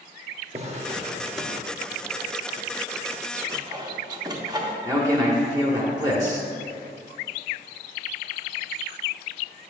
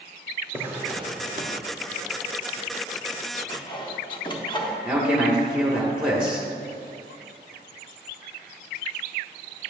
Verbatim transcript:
How can I feel that bliss?